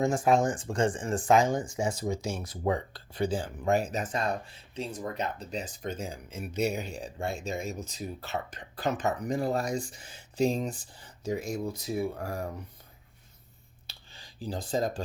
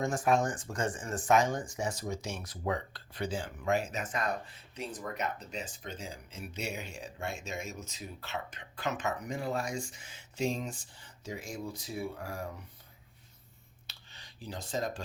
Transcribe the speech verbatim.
in the silence, because in the silence, that's where things work for them, right? That's how things work out the best for them in their head, right? They're able to compartmentalize things. They're able to, um, you know, set up a